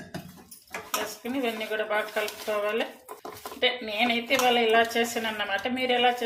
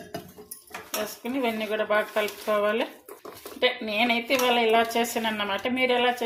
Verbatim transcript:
వేసుకుని ఇవన్నీ కూడా బాగా కలుపుకోవాలి. అంటే నేనైతే ఇవాళ ఇలా చేసాను అన్నమాట. మీరు ఎలా